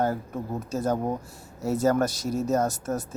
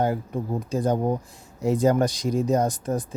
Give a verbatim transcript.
একটু ঘুরতে যাব। এই যে আমরা সিঁড়ি দিয়ে আস্তে আস্তে